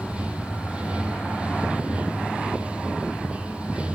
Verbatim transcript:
(no speech)